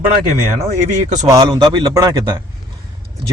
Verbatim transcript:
ਲੱਭਣਾ ਕਿਵੇਂ ਹੈ ਨਾ, ਇਹ ਵੀ ਇੱਕ ਸਵਾਲ ਹੁੰਦਾ ਵੀ ਲੱਭਣਾ ਕਿੱਦਾਂ।